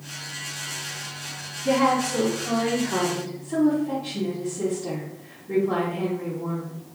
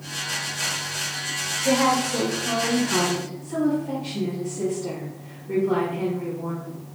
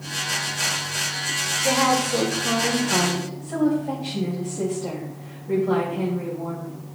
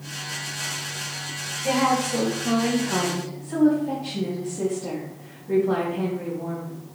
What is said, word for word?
"To have so kind-hearted, so affectionate a sister," replied Henry warmly.